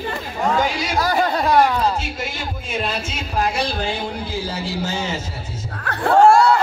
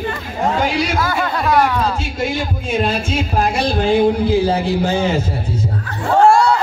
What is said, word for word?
कहिले पुगे राँची पागल भए उनकै लागि माया साथी छ।